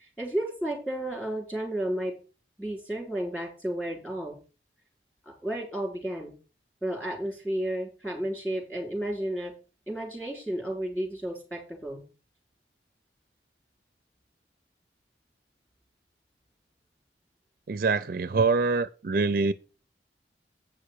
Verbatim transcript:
It feels like the uh, genre might be circling back to where it all uh, where it all began. Well, atmosphere, craftsmanship, and imagine imagination over digital spectacle. Exactly. Horror really